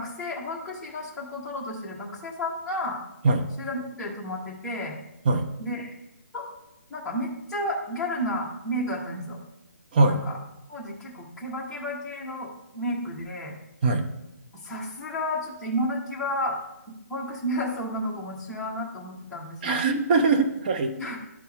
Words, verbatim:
学生、保育士の資格を取ろうとしてる学生さんがはい。修学旅行で泊まってて、はい。で、なんかめっちゃギャルなメイクだったんですよ。なんはか当時結構ケバケバ系のメイクで、い。はい。さすがちょっと今時は保育士目指す女の子も違うなと思ってたんですよ。はい。